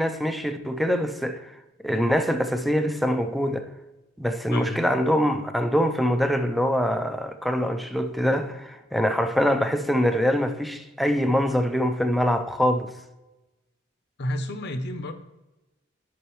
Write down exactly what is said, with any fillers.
ناس مشيت وكده، بس الناس الأساسية لسه موجودة. بس المشكلة عندهم عندهم في المدرب اللي هو كارلو أنشيلوتي ده. يعني حرفيا أنا بحس إن الريال مفيش أي منظر ليهم في الملعب خالص. بحسهم ميتين برضه.